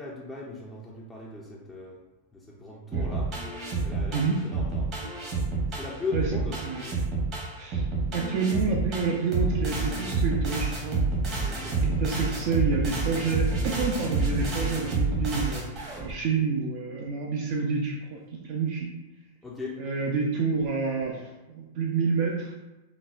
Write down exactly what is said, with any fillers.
À Dubaï, mais j'en ai entendu parler de cette, de cette grande tour-là. C'est la, hein. C'est la plus haute des mondes aussi. Actuellement, la plus, la plus haute qui a été construite, je crois. Parce que tu sais, il y a des projets, pardon, il y a des projets en Chine ou euh, en Arabie Saoudite, je crois, qui planifient. Okay. Euh, des tours à plus de mille mètres.